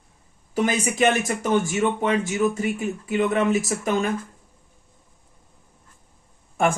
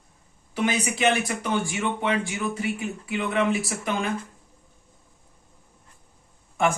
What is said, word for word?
तो मैं इसे क्या लिख सकता हूं, zero point zero three kilogram लिख सकता हूं ना।